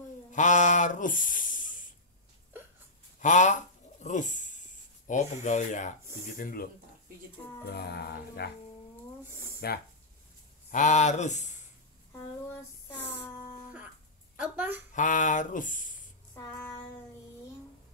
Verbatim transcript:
Harus. Harus. Oh, pegal ya. Pijitin dulu. Nah, dah. Dah. Harus. Halus. Apa? Harus.